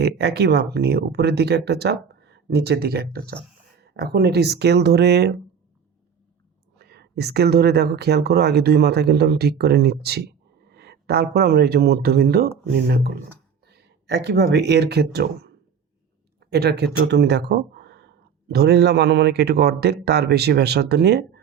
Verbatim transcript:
একই মাপ নিয়ে উপরের দিকে একটা চাপ, নিচের দিকে একটা চাপ। এখন এটি স্কেল ধরে স্কেল ধরে দেখো, খেয়াল করো, আগে দুই মাথা কিন্তু আমি ঠিক করে নিচ্ছি, তারপর আমরা এই যে মধ্যবিন্দু নির্ণয় করলাম। একইভাবে এর ক্ষেত্রেও, এটার ক্ষেত্রেও তুমি দেখো, ধরে নিলাম আনুমানিক এটুকু অর্ধেক, তার বেশি ব্যাসার্ধ নিয়ে